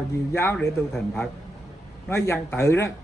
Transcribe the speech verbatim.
Vì giáo để tu thành Phật. Nói văn tự đó